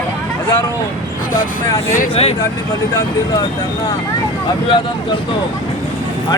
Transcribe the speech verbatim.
हजारो हुतात्मे आले, शहीदांनी बलिदान दिलं, त्यांना अभिवादन करतो.